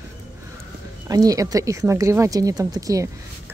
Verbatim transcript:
Они это их нагревать, они там такие